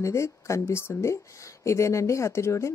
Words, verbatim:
అనేది కనిపిస్తుంది. ఇదేనండి హత్తి జోడి.